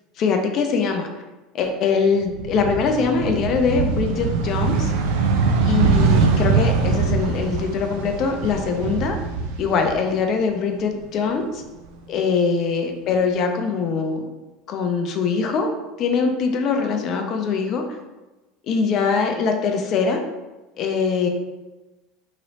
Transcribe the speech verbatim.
Fíjate que se llama, e el la primera se llama El diario de Bridget Jones, y creo que ese es el el título completo. La segunda, igual, El diario de Bridget Jones, eh, pero ya como con su hijo, tiene un título relacionado con su hijo. Y ya la tercera, eh